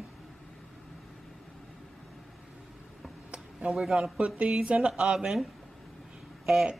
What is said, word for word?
And we're going to put these in the oven at